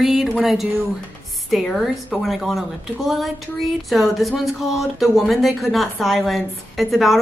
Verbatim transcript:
read when I do stairs, but when I go on elliptical I like to read. So this one's called The Woman They Could Not Silence. It's about